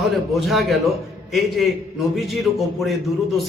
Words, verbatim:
তাহলে বোঝা গেল এই যে নবীজির ওপরে দুরূদ ও